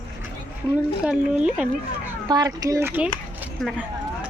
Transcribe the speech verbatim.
നമ്മൾ കല്ലൂരിലാണ് പാർക്കിലേക്ക്